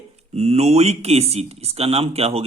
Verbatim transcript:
नोइक acid, इसका नाम क्या हो गया?